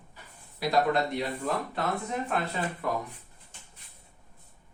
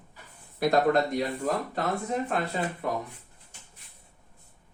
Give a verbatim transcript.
මේ තව පොඩක් දියවන්න පුළුවන්. transition function from